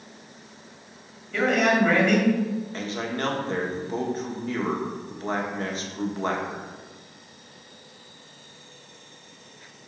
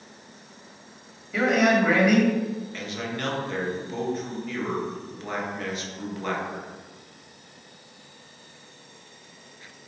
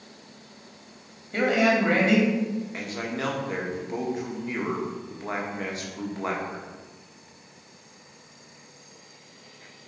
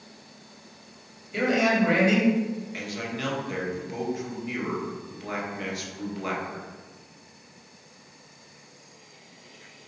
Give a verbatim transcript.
Here I am, Granny. As I knelt there, the boat drew nearer, the black mass grew blacker.